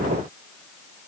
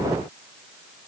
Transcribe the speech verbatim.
(no speech)